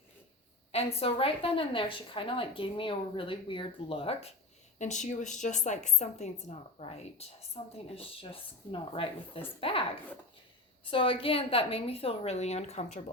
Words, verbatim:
And so right then and there, she kind of like gave me a really weird look. And she was just like, something's not right. Something is just not right with this bag. So again, that made me feel really uncomfortable.